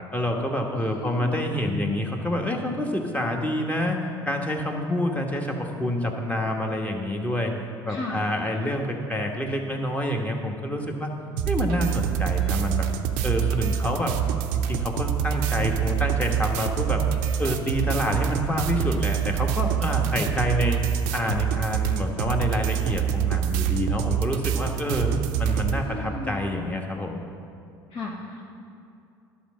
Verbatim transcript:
แล้วเราก็แบบ เออ พอมาได้เห็นอย่างงี้ เขาก็แบบ เฮ้ย เขาก็ศึกษาดีนะ การใช้คำพูด การใช้สรรพคุณ สรรพนาม อะไรอย่างงี้ด้วย แบคบ ่อ่า ะ ไอ้เรื่องแปลก ๆ เล็ก ๆ น้อย ๆ อย่างเงี้ย ผมก็รู้สึกว่า เฮ้ย มันน่าสนใจนะ มันแบบ เออ ถึงเขาแบบ จริง ๆ เขาก็ตั้งใจ คงตั้งใจทำมาเพื่อแบบ เออ ตีตลาดให้มันกว้างที่สุดแหละ แต่เขาก็ อ่า ใส่ใจใน อ่า ในการเหมือนกับว่า ในรายละเอียดของหนังอยู่ดีเนาะ ผมก็รู้สึกว่า เออ มัน มันน่าประทับใจ อย่างเงี้ยครับผม ค่ะ